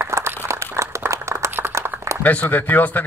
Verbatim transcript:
Mesude, ti ostani